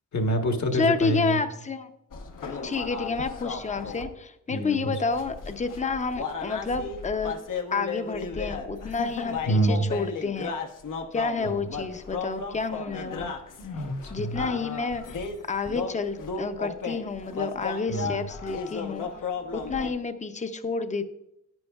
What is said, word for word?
फिर मैं पूछता हूँ तेरे से चलो ठीक है, मैं फाइनली। आपसे ठीक है ठीक है, मैं पूछती हूँ आपसे। मेरे ठीक को है, ये पूछ। बताओ, जितना हम मतलब अ, आगे बढ़ते हैं उतना ही हम पीछे हम्म। छोड़ते हैं। क्या है वो चीज़, बताओ क्या हूँ मैं वो। जितना ही मैं आगे चल अ, करती हूँ, मतलब आगे स्टेप्स लेती हूँ, उतना ही मैं पीछे छोड़ देती